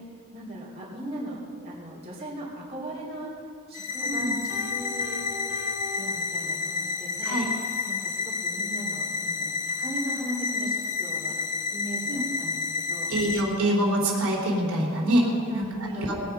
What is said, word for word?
なんだろう、あ、みんなのあの女性の憧れの職場の職業みたいな感じで、それ、はい、なんかすごくみんなの高嶺の花的な職業のイメージだったんですけど、営業英語を使えてみたいなね、なんかいろ